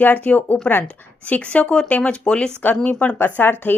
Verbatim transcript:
વિદ્યાર્થીઓ ઉપરાંત શિક્ષકો તેમજ પોલીસ કર્મી પણ પસાર થઈ